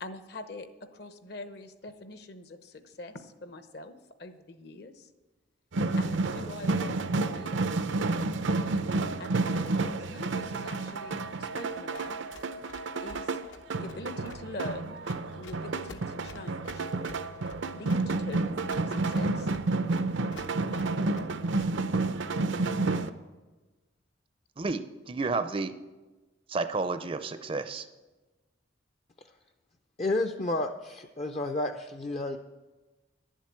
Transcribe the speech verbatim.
And I've had it across various definitions of success for myself over the years. Lee, do you have the psychology of success? Inasmuch as I've actually learned